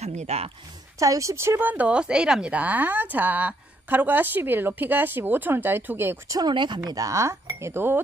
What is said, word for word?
합니다. 자, 육십칠 번도 세일합니다. 자, 가로가 십일, 높이가 십오천 원짜리 두 개 구천 원에 갑니다. 얘도